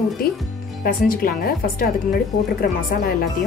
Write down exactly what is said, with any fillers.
ஊற்றி பிசைஞ்சிக்கலாங்க. ஃபஸ்ட்டு அதுக்கு முன்னாடி போட்டிருக்கிற மசாலா எல்லாத்தையும்